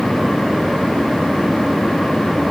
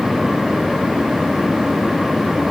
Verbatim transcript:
(no speech)